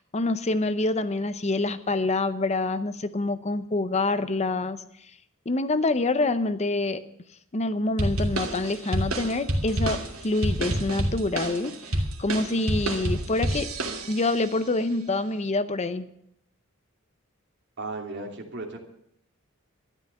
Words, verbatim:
O no sé, me olvido también así de las palabras, no sé cómo conjugarlas. Y me encantaría realmente en algún momento no tan lejano tener esa fluidez natural, como si fuera que yo hablé portugués en toda mi vida por ahí. Ay, mira, qué purete.